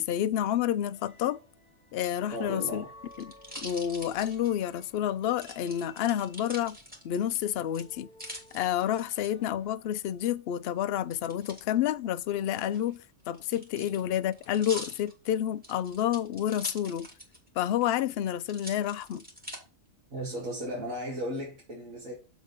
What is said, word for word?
سيدنا عمر بن الخطاب آه، راح لرسول وقال له يا رسول الله ان انا هتبرع بنص ثروتي. آه، راح سيدنا ابو بكر الصديق وتبرع بثروته الكامله. رسول الله قال له طب سبت ايه لولادك؟ قال له سبت لهم الله ورسوله. فهو عارف ان رسول الله رحمه. عليه الصلاة والسلام. أنا عايز أقول لك إن